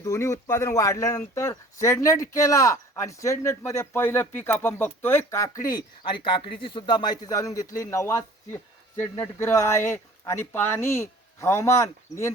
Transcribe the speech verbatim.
दोन्ही उत्पादन वाढल्यानंतर शेडनेट केला आणि शेडनेटमध्ये पहिलं पीक आपण बघतोय काकडी आणि काकडीची सुद्धा माहिती जाणून घेतली. नवा शेडनेट ग्रह आहे आणि पाणी हवामान